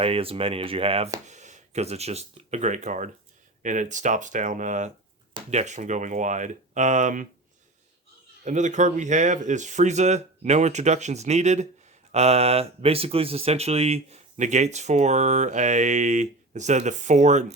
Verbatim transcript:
as many as you have, because it's just a great card. And it stops down uh, decks from going wide. Um, another card we have is Frieza, no introductions needed. Uh, basically, it's essentially negates for a, instead of the four and